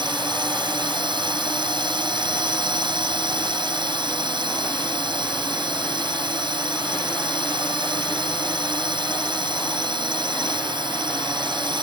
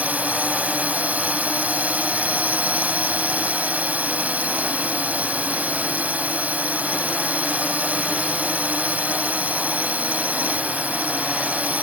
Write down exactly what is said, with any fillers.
(no speech)